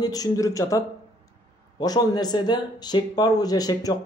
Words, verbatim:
түшүндүрүп жатат. Ошол нерседе шек барбы же шек жок?